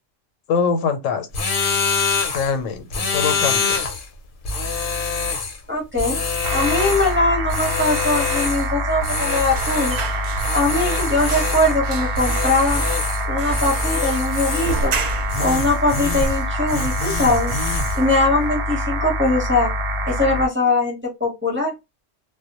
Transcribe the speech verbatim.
Todo fantástico, realmente, todo cambió. Ok. A mí en verdad no me pasó así, mi infancia fue como la tuya. A mí yo recuerdo que me compraban una papita y un juguito, o una papita y un churro, tú sabes, y me daban veinticinco pesos, o sea, eso le pasaba a la gente popular.